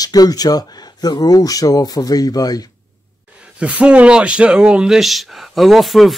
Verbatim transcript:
scooter that were also off of eBay. The four lights that are on this are off of